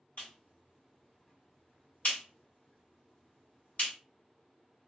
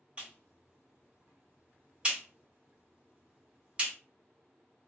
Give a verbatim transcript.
(no speech)